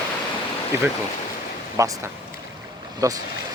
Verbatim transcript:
i wyklął. Basta. Dos